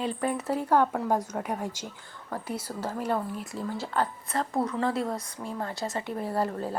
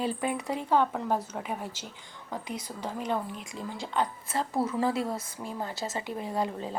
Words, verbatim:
Nail paint तरी का आपण बाजूला ठेवायची, ती सुद्धा मी लावून घेतली. म्हणजे आजचा पूर्ण दिवस मी माझ्यासाठी वेळ घालवलेला